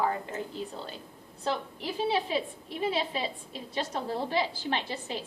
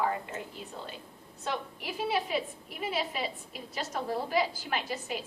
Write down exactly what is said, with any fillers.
very easily. So even if it's even if it's, it's just a little bit, she might just say it's